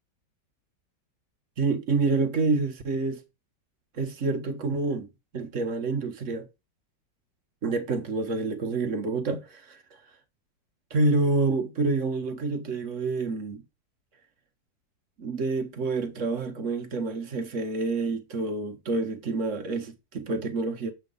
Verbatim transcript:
Sí, y mira lo que dices, es, es cierto como el tema de la industria, de pronto es más fácil de conseguirlo en Bogotá, pero, pero digamos lo que yo te digo de, mm, de poder trabajar como en el tema del C F D y todo, todo ese tema, ese tipo de tecnología.